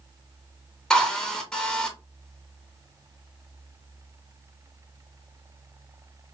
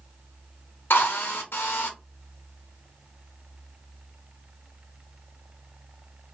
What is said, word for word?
(no speech)